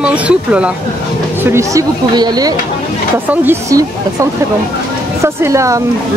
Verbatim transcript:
Souple là, celui-ci vous pouvez y aller, ça sent d'ici, ça sent très bon. Ça c'est la